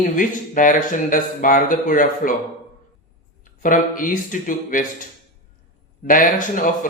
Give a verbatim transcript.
In which direction does Bharatapuzha flow? From east to west. Direction of